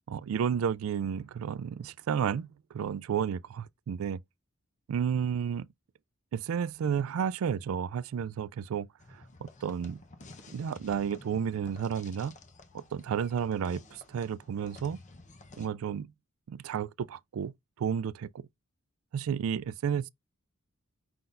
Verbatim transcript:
어 이론적인 그런 식상한 그런 조언일 것 같은데 음 에스엔에스를 하셔야죠. 하시면서 계속 어떤 나 나에게 도움이 되는 사람이나 어떤 다른 사람의 라이프 스타일을 보면서 뭔가 좀 음 자극도 받고 도움도 되고 사실 이 에스엔에스